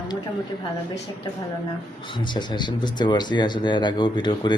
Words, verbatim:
মোটামুটি ভালো, বেশ একটা ভালো না। আচ্ছা আচ্ছা বুঝতে পারছি, আসলে এর আগেও ভিডিও করে